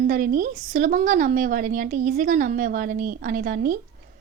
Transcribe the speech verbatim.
అందరినీ సులభంగా నమ్మేవాడిని, అంటే ఈజీగా నమ్మేవాడిని అనేదాన్ని.